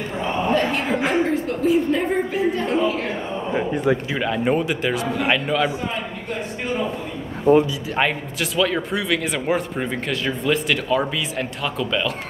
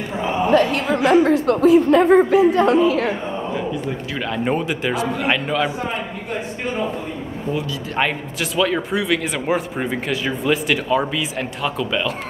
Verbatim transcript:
that he remembers, but we've never been down here. He's like, dude, I know that there's, I know, I. You guys still don't believe. Well, I just what you're proving isn't worth proving because you've listed Arby's and Taco Bell.